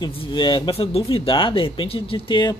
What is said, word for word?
começa a duvidar, de repente, de ter